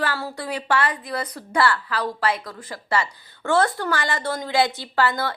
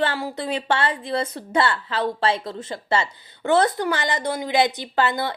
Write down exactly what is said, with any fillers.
किंवा मग तुम्ही पाच दिवस सुद्धा हा उपाय करू शकतात। रोज तुम्हाला दोन विड्याची पानं